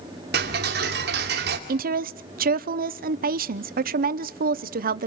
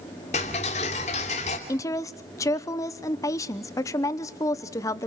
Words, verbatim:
Interest, cheerfulness, and patience are tremendous forces to help the